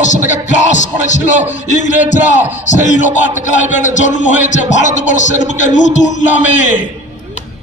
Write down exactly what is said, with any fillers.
সেটাকে গ্রাস করেছিল ইংরেজরা। সেই রবার্ট ক্লাইভের জন্ম হয়েছে ভারতবর্ষের বুকে নতুন নামে।